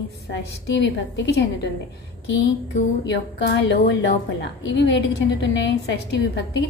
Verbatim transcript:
షష్ఠీ విభక్తికి చెందుతుంది. కి, కు, యొక్క, లో, లోపల ఇవి వేటికి చెందుతున్నాయి? షష్ఠీ విభక్తికి